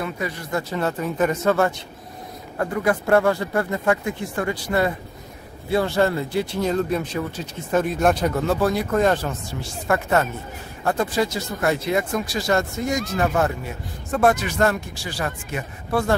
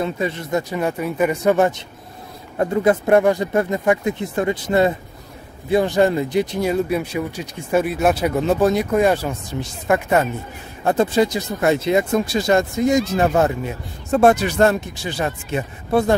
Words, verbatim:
ją też już zaczyna to interesować. A druga sprawa, że pewne fakty historyczne wiążemy. Dzieci nie lubią się uczyć historii. Dlaczego? No bo nie kojarzą z czymś, z faktami. A to przecież, słuchajcie, jak są krzyżacy, jedź na Warmię. Zobaczysz zamki krzyżackie. Poznasz